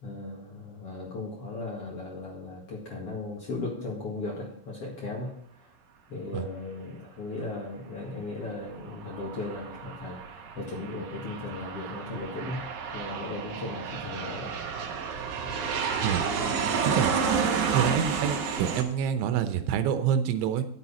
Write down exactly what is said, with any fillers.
À, và không có là là là là cái khả năng chịu đựng trong công việc ấy, nó sẽ kém. Thì anh nghĩ là anh nghĩ là lần đầu tiên là phải phải chuẩn bị cái tinh thần làm việc nó thật là vững, và cái đấy cũng là Kiểu em nghe anh nói là chỉ thái độ hơn trình độ ấy.